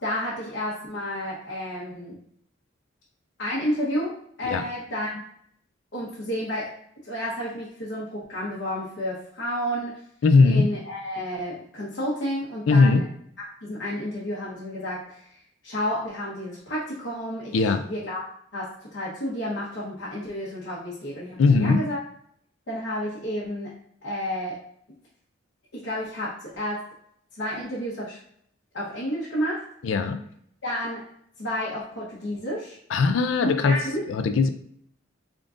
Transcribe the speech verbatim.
da hatte ich erstmal ähm, ein Interview, äh, ja. dann um zu sehen, weil zuerst habe ich mich für so ein Programm beworben für Frauen mhm. in äh, Consulting und dann mhm. nach diesem einen Interview haben sie mir gesagt, schau, wir haben dieses Praktikum, ich, ja. wir glauben, passt total zu dir, mach doch ein paar Interviews und schau, wie es geht. Und ich habe mhm. ja gesagt, dann habe ich eben, äh, ich glaube, ich habe zuerst zwei Interviews auf, auf Englisch gemacht, ja. dann zwei auf Portugiesisch. Ah, du kannst Portugiesisch.